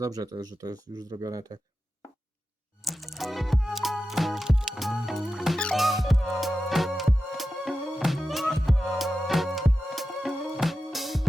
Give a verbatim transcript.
Dobrze to jest, że to jest już zrobione tak.